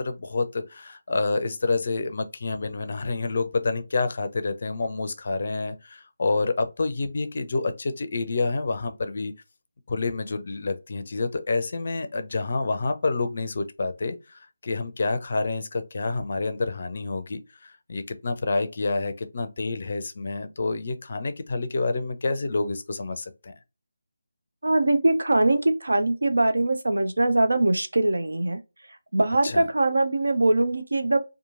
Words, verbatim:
तरफ बहुत अ, इस तरह से मक्खियाँ भिनभिना रही हैं, लोग पता नहीं क्या खाते रहते हैं, मोमोज़ खा रहे हैं। और अब तो ये भी है कि जो अच्छे-अच्छे एरिया हैं, वहाँ पर भी खुले में जो लगती हैं चीज़ें, तो ऐसे में अ, जहाँ वहाँ पर लोग नहीं सोच पाते कि हम क्या खा रहे हैं, इसका क्या हमारे अंदर हानि होगी, ये कितना फ्राई किया है, कितना तेल है इसमें, तो ये खाने की थाली के बारे में कैसे लोग इसको समझ सकते हैं? हाँ, देखिए खाने की थाली के बारे में समझना ज़्यादा मुश्किल नहीं है। बाहर का अच्छा, खाना भी मैं बोलूँगी कि एकदम